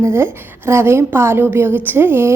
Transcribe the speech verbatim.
റവയും പാലും ഉപയോഗിച്ച്